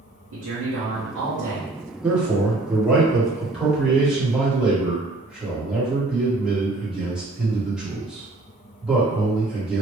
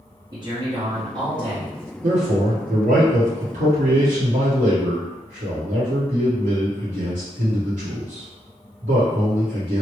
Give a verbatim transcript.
He journeyed on all day. Therefore, the right of appropriation by labor shall never be admitted against individuals, but only against